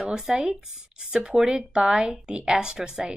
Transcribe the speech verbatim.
pilocytes supported by the astrocytes.